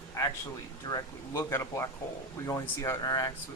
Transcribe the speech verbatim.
actually directly look at a black hole. We only see how it interacts with